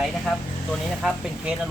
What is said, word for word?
นะครับตัวนี้นะครับเป็นเคส